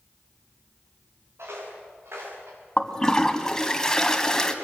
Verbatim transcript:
(no speech)